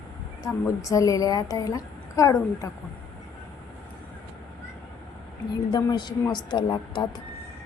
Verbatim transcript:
तांबूस झालेले आहे. आता याला काढून टाकू. एकदम असे मस्त लागतात.